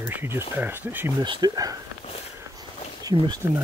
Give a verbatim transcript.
She just passed it. She missed it. She missed a nice